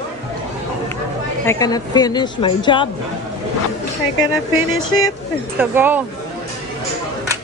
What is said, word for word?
I cannot finish my job. I cannot finish it. To go.